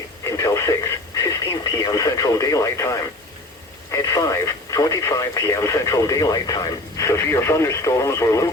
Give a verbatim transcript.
until six fifteen p m Central Daylight Time. At five twenty-five p m Central Daylight Time, severe thunderstorms were located